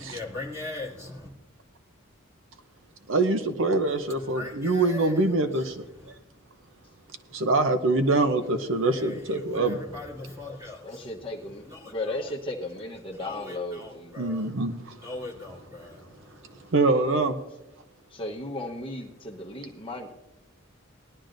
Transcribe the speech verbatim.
Yeah, bring your eggs. I used to play that shit for you ain't gonna beat me at this shit. I said I have to read down with this shit. That shit take forever. Everybody the fuck out. That shit take a bro. That shit take a minute to download. Mm-hmm. No, it don't, bro. Hell no. So you want me to delete my